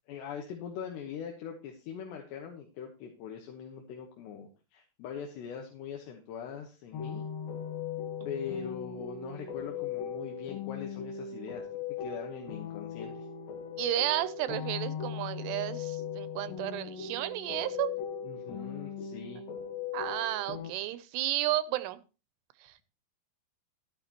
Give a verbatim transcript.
eh, a este punto de mi vida creo que sí me marcaron y creo que por eso mismo tengo como varias ideas muy acentuadas en mí, pero no recuerdo como muy bien cuáles son esas ideas, creo que quedaron en mi inconsciente. ¿Ideas te refieres como ideas en cuanto a religión y eso? Ujú, sí. Ah, ok, sí, yo, bueno,